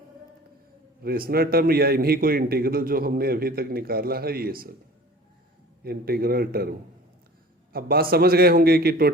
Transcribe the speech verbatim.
Rational term या इन्हीं को इंटीग्रल जो हमने अभी तक निकाला है, ये सब इंटीग्रल टर्म। अब बात समझ गए होंगे कि टोटल